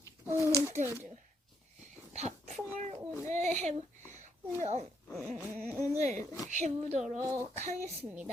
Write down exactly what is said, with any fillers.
어, 밥풍을 오늘 해 오늘 음, 오늘 해보도록 하겠습니다.